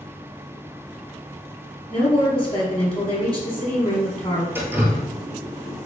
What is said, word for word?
No word was spoken until they reached the sitting room with Charley.